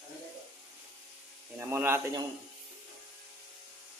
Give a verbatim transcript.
Tingnan muna natin yung